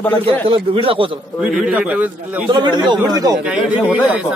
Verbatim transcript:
चला वीडियो दाखवा, चला वीडियो दाखवा, चला वीडियो दाखवा.